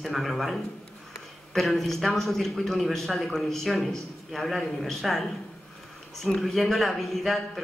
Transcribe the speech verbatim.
sistema global, pero necesitamos un circuito universal de conexiones, y hablar universal, incluyendo la habilidad